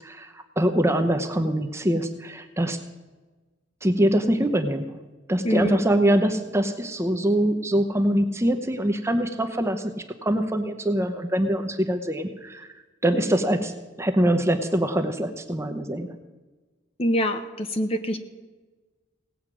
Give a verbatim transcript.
äh, oder anders kommunizierst, dass die dir das nicht übel nehmen. Dass die einfach Mhm. sagen, ja, das das ist so so so kommuniziert sie und ich kann mich drauf verlassen. Ich bekomme von ihr zu hören und wenn wir uns wieder sehen, dann ist das, als hätten wir uns letzte Woche das letzte Mal gesehen. Ja, das sind wirklich